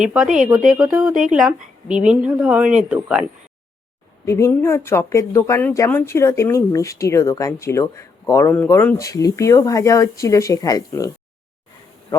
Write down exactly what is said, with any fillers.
এই পথে এগোতে এগোতেও দেখলাম বিভিন্ন ধরনের দোকান, বিভিন্ন চপের দোকান যেমন ছিল তেমনি মিষ্টিরও দোকান ছিল, গরম গরম জিলিপিও ভাজা হচ্ছিল সেখানে।